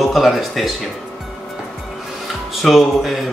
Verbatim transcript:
local anesthesia. So um,